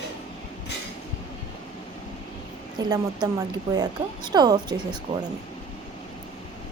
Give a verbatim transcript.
ఇలా మొత్తం మగ్గిపోయాక stove off చేసేసుకోవడం.